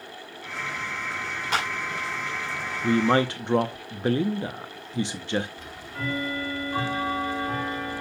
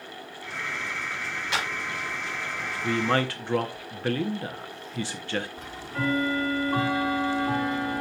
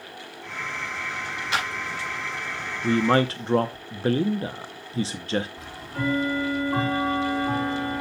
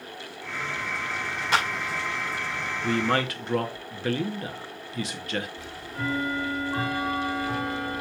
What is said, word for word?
We might drop Belinda, he suggested.